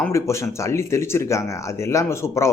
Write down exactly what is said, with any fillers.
Comedy portions அள்ளி தெளிச்சிருக்காங்க. அது எல்லாமே சூப்பராக